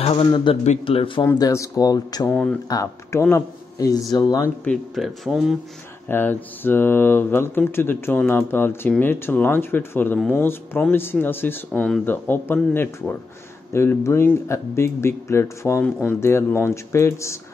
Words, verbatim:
I have another big platform that's called ToneUp. ToneUp is a launchpad platform. As uh, welcome to the ToneUp Ultimate launchpad for the most promising assets on the open network. They will bring a big big platform on their launchpads.